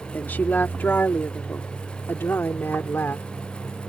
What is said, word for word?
Then she laughed dryly a little, a dry, mad laugh.